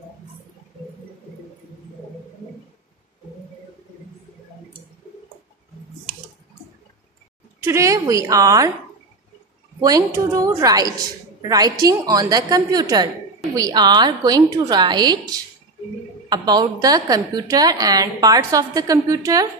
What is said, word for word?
Today we are going to do write writing on the computer. We are going to write about the computer and parts of the computer.